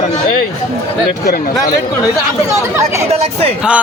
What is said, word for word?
এই লেট করেন না লেট করুন এই যে আমরা এটা লাগছে।